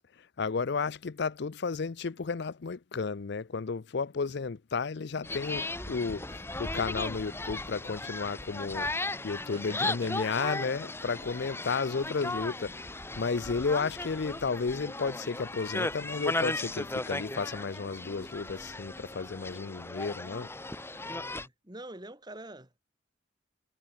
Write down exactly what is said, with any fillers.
Agora eu acho que tá tudo fazendo tipo o Renato Moicano, né? Quando for aposentar, ele já tem o, o canal no YouTube para continuar como youtuber de M M A, né? Para comentar as outras lutas. Mas ele, eu acho que ele, talvez ele pode ser que aposenta, mas ele pode ser que ele fique ali e faça mais umas duas lutas assim, para fazer mais um número, não? Não, ele é um cara...